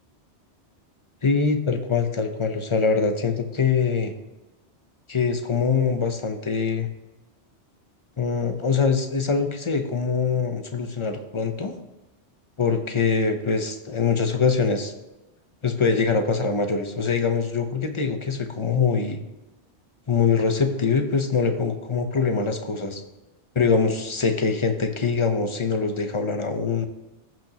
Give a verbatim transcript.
Sí, tal cual, tal cual. O sea, la verdad siento que, que es como bastante, mm, o sea, es, es algo que se ve como solucionar pronto, porque pues en muchas ocasiones pues puede llegar a pasar a mayores. O sea, digamos, yo porque te digo que soy como muy, muy receptivo y pues no le pongo como problema a las cosas. Pero digamos, sé que hay gente que, digamos, si no los deja hablar aún